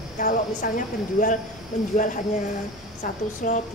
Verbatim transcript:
Kalau misalnya penjual menjual hanya satu slop